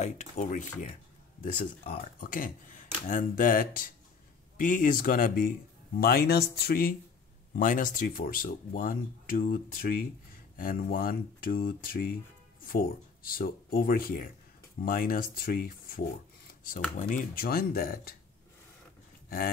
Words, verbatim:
right over here. This is R, okay? And that P is gonna be minus three, minus three, four. So one, two, three, and one, two, three, four. So over here, minus three, four. So when you join that,